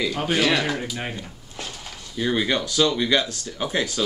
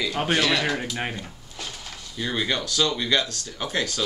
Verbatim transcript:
I'll be yeah. over here igniting. Here we go. So we've got the st okay. So.